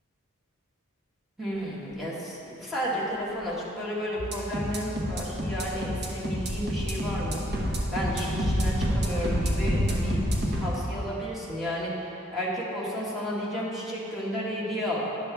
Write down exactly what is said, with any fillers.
Hımm. Ya, s sadece telefon açıp böyle böyle problemlerimiz var, yani senin bildiğin bir şey var mı? Ben işin içinden çıkamıyorum gibi bir tavsiye alabilirsin. Yani erkek olsan sana diyeceğim çiçek gönder, hediye al.